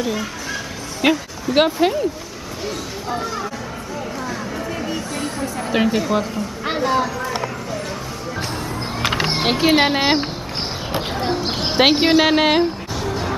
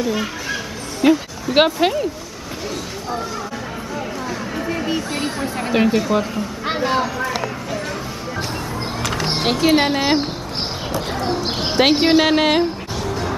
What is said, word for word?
Yeah, you got paid. treinta y cuatro. Thank you, Nene. Thank you, Nene.